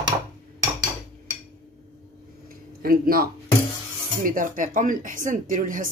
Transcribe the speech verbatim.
عندنا السميده رقيقه، ومن الاحسن ديروا لها